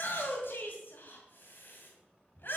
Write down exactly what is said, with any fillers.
(no speech)